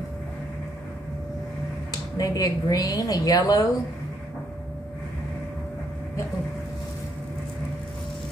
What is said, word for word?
Maybe a green, a yellow.